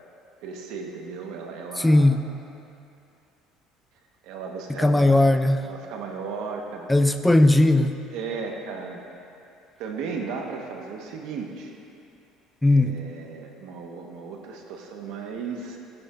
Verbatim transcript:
crescer, entendeu? Ela, ela, Sim, ela, você, fica ela, maior, né? ela fica maior, cara. Ela expandir, né? É, cara. Também dá para fazer o seguinte, Hum, uma, uma outra situação mais